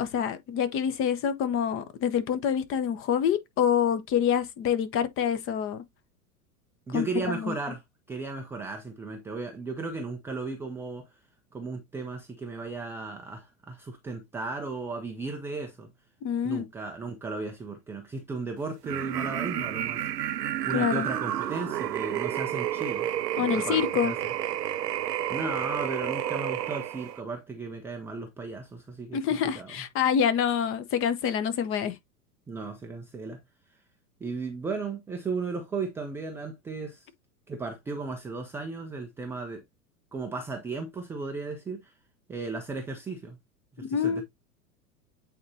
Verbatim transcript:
O sea, ya que dice eso como desde el punto de vista de un hobby o querías dedicarte a eso Yo quería completamente. mejorar, quería mejorar simplemente. Obvia- Yo creo que nunca lo vi como, como un tema así que me vaya a, a sustentar o a vivir de eso. Mm, Nunca, nunca lo vi así porque no existe un deporte del malabarismo, a lo más una que claro. otra competencia que no se hace en Chile. O en el Aparte, se circo. hace. No, pero nunca me ha gustado el circo, aparte que me caen mal los payasos, así que es complicado. Ah, ya no, se cancela, no se puede. No, se cancela. Y bueno, ese es uno de los hobbies también. Antes, que partió como hace dos años, el tema de, como pasatiempo, se podría decir, el hacer ejercicio. Ejercicio Mm, de